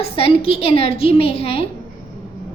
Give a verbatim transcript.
सन की एनर्जी में हैं,